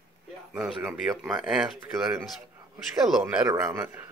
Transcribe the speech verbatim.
Those are going to be up my ass because I didn't... Oh, she got a little net around it.